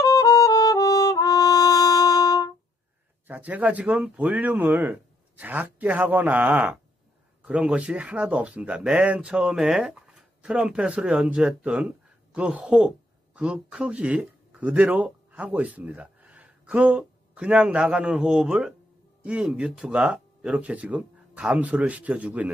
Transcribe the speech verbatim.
자, 제가 지금 볼륨을 작게 하거나 그런 것이 하나도 없습니다. 맨 처음에 트럼펫으로 연주했던 그 호흡, 그 크기 그대로 하고 있습니다. 그 그냥 나가는 호흡을 이 뮤트가 이렇게 지금 감소를 시켜주고 있는